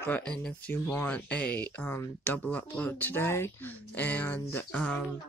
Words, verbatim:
button if you want a um, double upload today, and um,